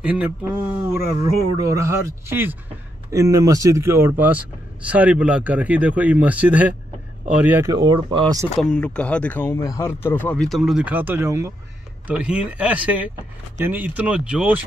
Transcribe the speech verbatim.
इनने पूरा रोड और हर चीज इनने मस्जिद के ओर पास सारी ब्लॉक कर रखी। देखो ये मस्जिद है और यह के ओर पास तुम लोग कहाँ दिखाऊं मैं, हर तरफ अभी तुम लोग दिखाता जाऊंगा। तो हीन ऐसे यानी इतना जोश